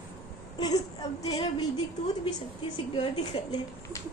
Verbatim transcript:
अब तेरा बिल्डिंग टूट भी सकती है, सिक्योरिटी कर ले।